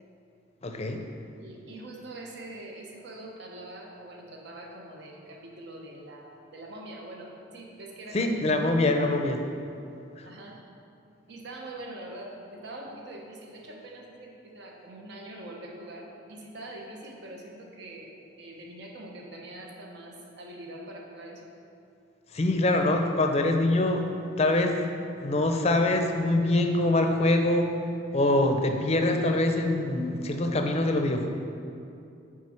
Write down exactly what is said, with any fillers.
Ok. Y, y justo ese, ese juego hablaba, o bueno, trataba como del capítulo de la, de la momia. Bueno, sí, ves que era Sí, como la un... momia, la momia. Ajá. Y estaba muy bueno, la verdad. Estaba un poquito difícil. De hecho, apenas hace que será como un año lo volví a jugar. Y sí estaba difícil, pero siento que eh, de niña como que tenía hasta más habilidad para jugar eso. Sí, claro, ¿no? Cuando eres niño, tal vez no sabes muy bien cómo va el juego o te pierdes tal vez en ciertos caminos de los videojuegos